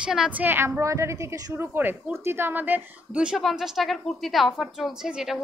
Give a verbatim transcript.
আছে এমব্রয়ডারি থেকে শুরু করে কুর্তি তো আমাদের দুইশো পঞ্চাশ টাকার কুর্তিতে অফার চলছে, যেটা